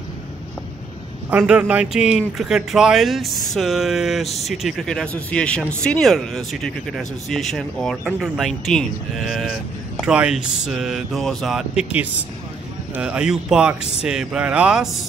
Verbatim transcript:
Under nineteen cricket trials, uh, City Cricket Association, Senior uh, City Cricket Association or under nineteen uh, trials दो हज़ार इक्कीस Ayub park से बराह रास्त